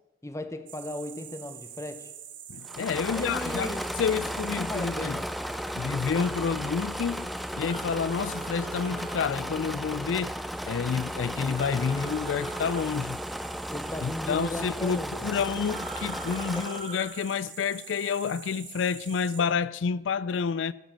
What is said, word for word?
e vai ter que pagar oitenta e nove de frete? É, eu já, já aconteceu isso comigo também. De ver um produto e aí falar, nossa, o frete tá muito caro. Aí quando eu vou ver, é, é que ele vai vir de um lugar que tá longe. Tá então você procura um, que, um de um lugar que é mais perto, que aí é aquele frete mais baratinho padrão, né?